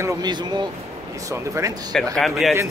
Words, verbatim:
Lo mismo y son diferentes. Pero cambia.